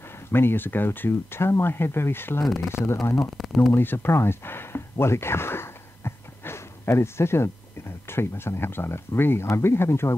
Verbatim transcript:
many years ago to turn my head very slowly so that I'm not normally surprised. Well, it and it's such a you know treat when something happens like that. Really, I really have enjoyed